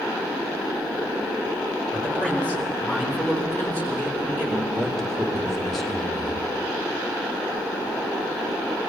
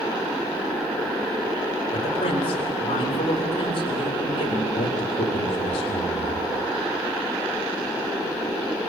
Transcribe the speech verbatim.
But the prince, mindful of the feast he had been given, went to court for the storm.